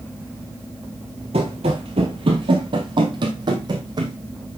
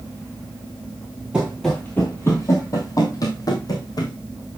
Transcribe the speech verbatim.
(no speech)